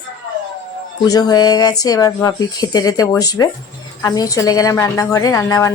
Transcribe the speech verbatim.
পুজো হয়ে গেছে, এবার ভাবি খেতে টেতে বসবে। আমিও চলে গেলাম রান্নাঘরে রান্না বান্না